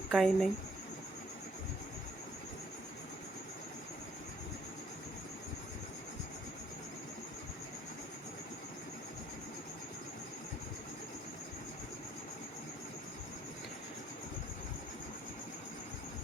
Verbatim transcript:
काही नाही.